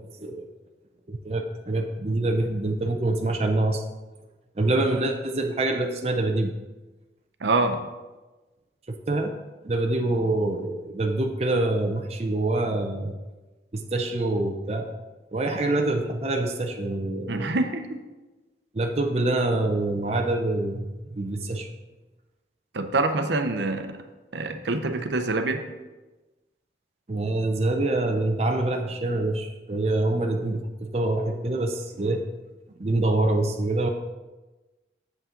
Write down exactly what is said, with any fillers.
حاجات حاجات جديده جدا انت ممكن ما تسمعش عنها اصلا. قبل ما بننزل حاجه دلوقتي اسمها دباديبو. اه شفتها؟ دباديبو دبدوب كده محشي جواه بيستاشيو وبتاع، واي حاجه دلوقتي بتحط عليها بيستاشيو. اللابتوب اللي انا معاه ده بالبيستاشيو. طب تعرف مثلا آه، آه، اكلت قبل كده الزلابية؟ زلابيا بنت عم بلح الشام يا باشا، هي هما الاتنين بيتحطوا في طبق واحد كده، بس إيه، دي مدورة بس كده